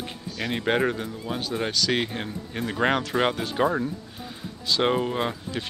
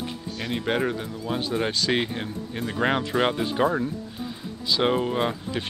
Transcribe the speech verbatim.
any better than the ones that I see in, in the ground throughout this garden. So uh, if